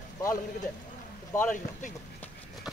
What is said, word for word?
பால் இருக்குது பால் அடிக்கணும் தூக்கி